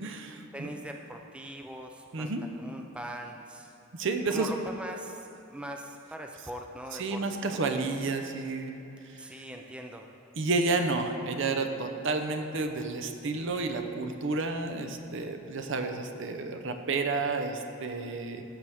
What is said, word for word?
Tenis deportivos, Ujú. pantalón, pants, Sí, de como esos ropa más más para sport, ¿no? Sí, más Deportivo. casualillas, sí. Sí, entiendo. Y ella no, ella era totalmente del estilo y la cultura, este, pues, ya sabes, este, rapera, este